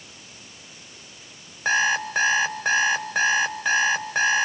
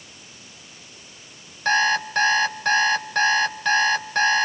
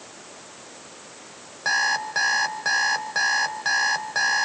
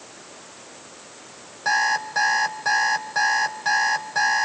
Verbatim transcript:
(no speech)